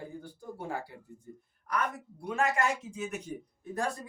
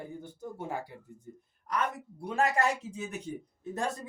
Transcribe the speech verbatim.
दोस्तों गुना कर दीजिए। आप गुना का है कीजिए, देखिए इधर से